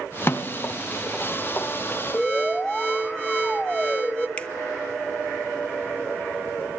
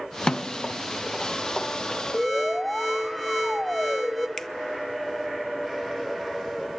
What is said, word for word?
(no speech)